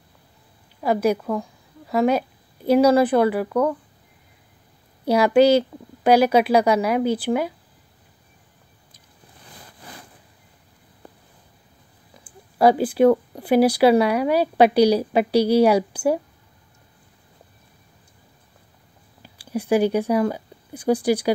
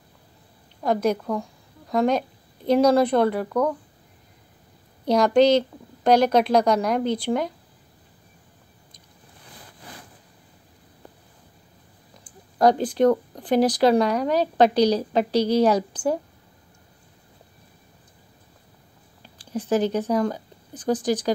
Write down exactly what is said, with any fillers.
अब देखो हमें इन दोनों शोल्डर को यहाँ पे एक पहले कट लगाना है बीच में, अब इसको फिनिश करना है हमें एक पट्टी ले पट्टी की हेल्प से। इस तरीके से हम इसको स्टिच कर